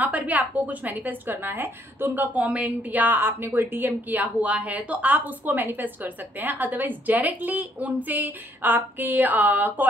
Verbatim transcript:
यहाँ पर भी आपको कुछ मैनिफेस्ट करना है तो उनका कमेंट या आपने कोई डीएम किया हुआ है तो आप उसको मैनिफेस्ट कर सकते हैं। अदरवाइज डायरेक्टली उनसे आपके